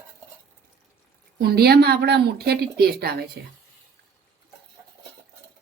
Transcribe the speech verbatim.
ઊંધિયામાં આપણા મુઠિયાથી ટેસ્ટ આવે છે.